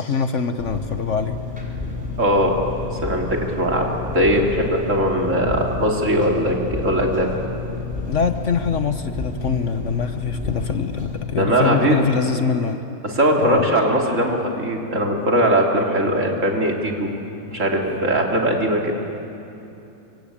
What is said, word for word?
لنا فيلم كده نتفرجوا عليه. اه بس انا محتاج في الملعب. انت ايه بتحب افلام آه، مصري ولا ولا اجنبي؟ لا ادينا حاجة مصري كده تكون دمها خفيف كده في ال... يعني دمها فيلم يكون في خفيف. اللذيذ منه يعني. بس انا ما بتفرجش على مصري دمه خفيف، انا بتفرج على افلام حلوه يعني، فاهمني؟ تيتو، مش عارف، افلام قديمه كده.